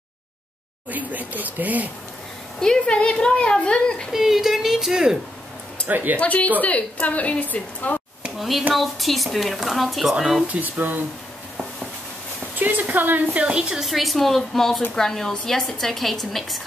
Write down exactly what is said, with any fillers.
We read this bit. You've read it, but I haven't. You don't need to. Right, yeah. What do you need got to do? Tell me what you need to do. Oh. We'll need an old teaspoon. Have we got an old teaspoon? Got an old teaspoon. Choose a colour and fill each of the three smaller moulds with granules. Yes, it's okay to mix